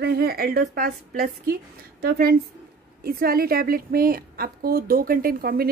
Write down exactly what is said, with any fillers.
रहे हैं एल्डोस्पास प्लस की। तो फ्रेंड्स इस वाली टैबलेट में आपको दो कंटेंट कॉम्बिनेशन